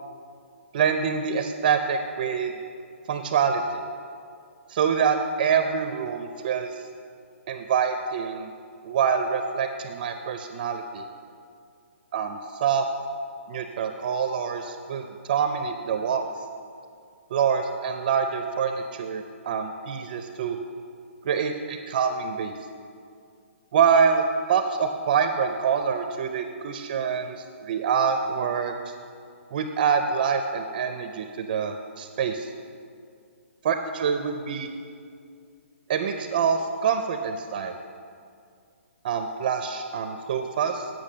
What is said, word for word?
blending the aesthetic with functionality so that every room feels inviting while reflecting my personality. Um, soft, neutral colors will dominate the walls, floors, and larger furniture um, pieces to create a calming base. While pops of vibrant color through the cushions, the artworks would add life and energy to the space. Furniture would be a mix of comfort and style. Um, plush um, sofas,